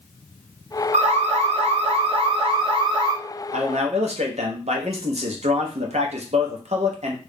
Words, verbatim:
I will now illustrate them by instances drawn from the practice both of public and